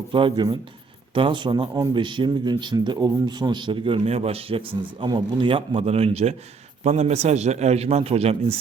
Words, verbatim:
toprağa gömün. Daha sonra on beş yirmi gün içinde olumlu sonuçları görmeye başlayacaksınız. Ama bunu yapmadan önce bana mesajla Ercüment Hocam